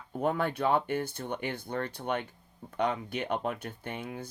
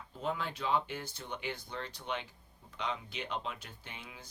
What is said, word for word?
what my job is to is learn to like um get a bunch of things